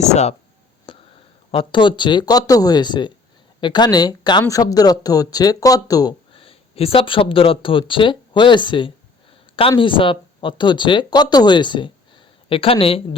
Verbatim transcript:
হিসাব। অর্থ হচ্ছে কত হয়েছে। এখানে কাম শব্দের অর্থ হচ্ছে কত, হিসাব শব্দের অর্থ হচ্ছে হয়েছে। কাম হিসাব অর্থ হচ্ছে কত হয়েছে। এখানে